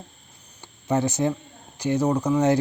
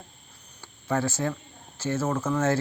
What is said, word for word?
പരസ്യം ചെയ്തു കൊടുക്കുന്നതായിരിക്കും.